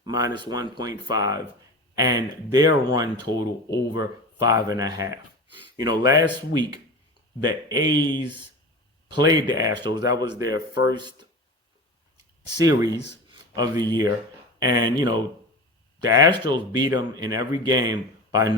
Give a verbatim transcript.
minus one point five, and their run total over five and a half. You know, last week, the A's played the Astros. That was their first series of the year. And, you know, the Astros beat them in every game by